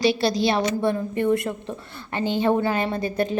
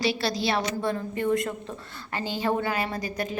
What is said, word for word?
ते कधीही आपण बनवून पिऊ शकतो आणि ह्या उन्हाळ्यामध्ये तर